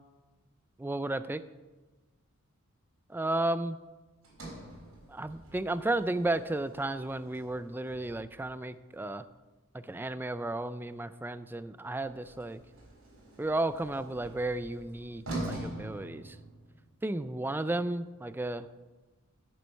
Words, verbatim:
what would I pick? Um, I think I'm trying to think back to the times when we were literally like trying to make uh, like an anime of our own, me and my friends, and I had this like, we were all coming up with like very unique like abilities. I think one of them, like a